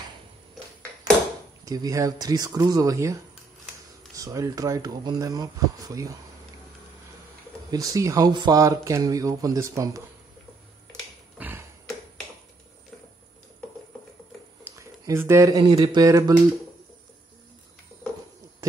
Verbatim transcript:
Okay, we have three screws over here, so I'll try to open them up for you. We'll see how far can we open this pump. Is there any repairable